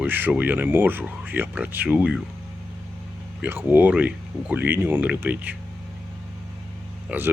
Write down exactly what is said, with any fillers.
Ось що я не можу, я працюю, я хворий, у коліні он репить. А